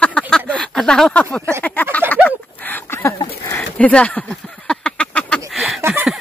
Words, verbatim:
Asawa po. Isa.